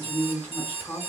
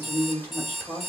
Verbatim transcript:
Really too much talk.